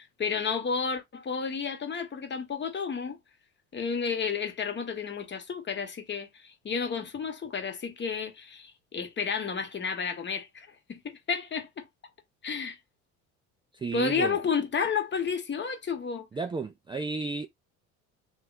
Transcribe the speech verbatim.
pero no por, por ir a tomar, porque tampoco tomo. El, el- el terremoto tiene mucho azúcar, así que y yo no consumo azúcar, así que esperando más que nada para comer. Sí, Podríamos pues. juntarnos para el dieciocho, po. Ya, pues, ahí